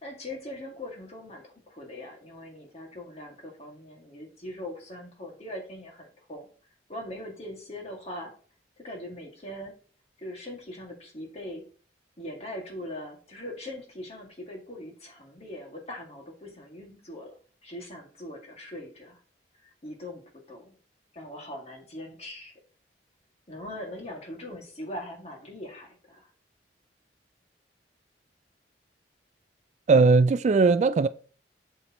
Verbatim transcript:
那其实健身过程中蛮痛苦的呀，因为你加重量各方面，你的肌肉酸痛，第二天也很痛。如果没有间歇的话，就感觉每天就是身体上的疲惫掩盖住了，就是身体上的疲惫过于强烈，我大脑都不想运作了，只想坐着睡着，一动不动，让我好难坚持。能能养成这种习惯还蛮厉害的。呃，就是那可能